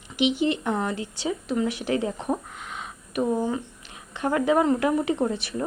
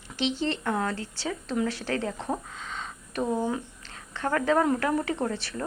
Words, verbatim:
কী কী দিচ্ছে তোমরা সেটাই দেখো। তো খাবার দাবার মোটামুটি করেছিল,